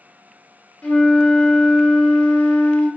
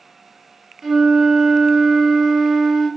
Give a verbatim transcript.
(no speech)